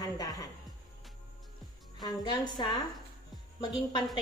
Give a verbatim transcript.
dahan-dahan hanggang sa maging pantay